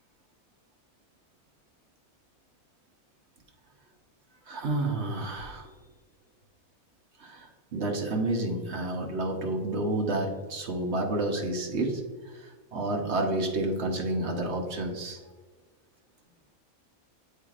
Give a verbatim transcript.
That's amazing. I would love to do that. So Barbados is it, or are we still considering other options?